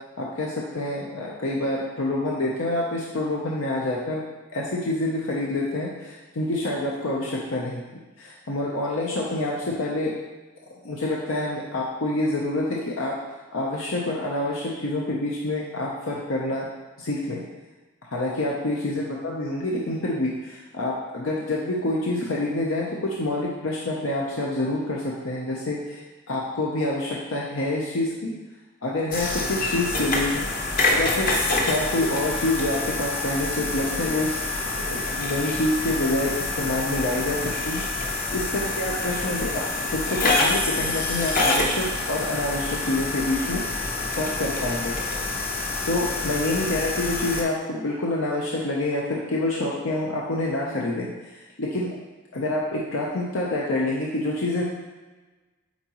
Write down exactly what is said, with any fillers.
आप कह सकते हैं अ, कई बार प्रलोभन देते हैं और आप इस प्रलोभन में आ जाकर ऐसी चीज़ें भी खरीद लेते हैं, जिनकी शायद आपको आवश्यकता नहीं थी। हम और ऑनलाइन शॉपिंग ऐप से पहले मुझे लगता है आपको ये ज़रूरत है कि आप आवश्यक और अनावश्यक चीज़ों के बीच में आप फ़र्क करना सीख लें। हालाँकि आपको ये चीज़ें पता भी होंगी, लेकिन फिर भी आप अगर जब भी कोई चीज़ खरीदने जाएँ तो कुछ मौलिक प्रश्न अपने आप से आप ज़रूर कर सकते हैं। जैसे आपको भी आवश्यकता है इस चीज़ की? अगर है तो किस चीज़ के लिए? या फिर क्या कोई और चीज़ जो आपके पास पहले से उपलब्ध है वो नई चीज़ के बजाय इस्तेमाल में लाई जा सकती है? इस तरह के आप प्रश्न से आप खुद से करेंगे तो कहीं न कहीं आप आवश्यक और अनावश्यक चीज़ों के बीच में फ़र्क कर पाएँगे। तो मैं ये नहीं कह रहा कि जो चीज़ें आपको बिल्कुल अनावश्यक लगें या फिर केवल शौकिया हों, आप उन्हें ना खरीदें। लेकिन अगर आप एक प्राथमिकता तय कर लेंगे कि जो चीज़ें